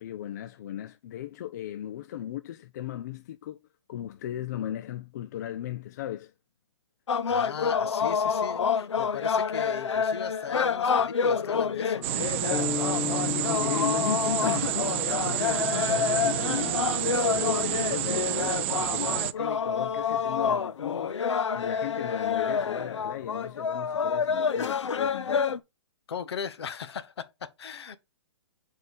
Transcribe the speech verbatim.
Oye, buenas, buenas. De hecho, eh, me gusta mucho ese tema místico como ustedes lo manejan culturalmente, ¿sabes? Ah, sí, sí, sí. Me parece que inclusive hasta hay algunas películas que hablan de eso. ¿Cómo crees?